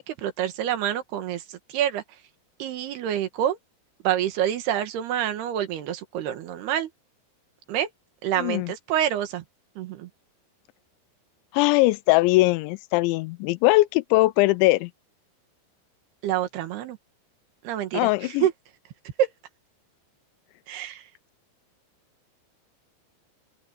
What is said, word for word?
que frotarse la mano con esta tierra y luego va a visualizar su mano volviendo a su color normal. ¿Ve? La mente Mm, es poderosa. Ujú. Ay, está bien, está bien. Igual que puedo perder. La otra mano. No, mentira. Ay,